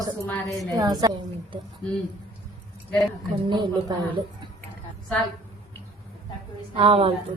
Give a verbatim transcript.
కొన్ని ఉల్లిపాయలు ఆవాలు